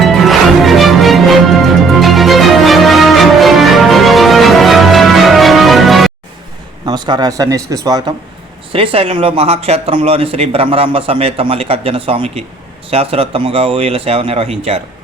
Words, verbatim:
నమస్కారం, ఎస్ఆర్ న్యూస్కి స్వాగతం. శ్రీశైలంలో మహాక్షేత్రంలోని శ్రీ బ్రహ్మరాంబ సమేత మల్లికార్జున స్వామికి శాస్త్రోత్తముగా ఊయల సేవ నిర్వహించారు.